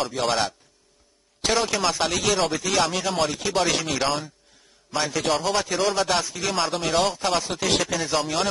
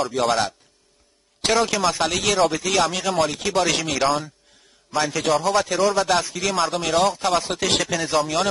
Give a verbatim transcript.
بیاورد. چرا که مسئله رابطه عمیق مالکی با رژیم ایران و انفجارها و ترور و دستگیری مردم عراق توسط شبه نظامیان